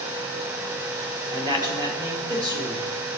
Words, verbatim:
I imagine that name fits you.